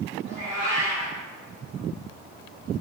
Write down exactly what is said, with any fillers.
(no speech)